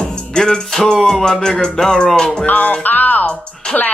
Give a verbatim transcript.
Get a tool, my nigga Doro, man. Oh, oh.